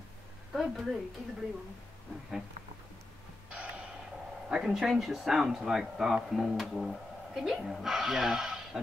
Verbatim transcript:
Go blue. Do the blue one. Okay. I can change the sound to like Darth Maul's or... Can you? Yeah. yeah.